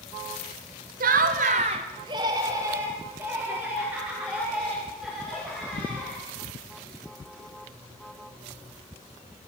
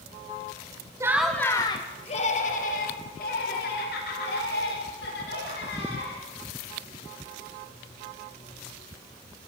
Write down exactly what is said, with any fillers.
(no speech)